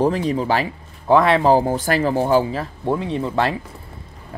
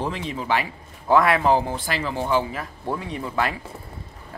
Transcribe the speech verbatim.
bốn mươi nghìn một bánh. Có hai màu, màu xanh và màu hồng nhá. bốn mươi nghìn một bánh.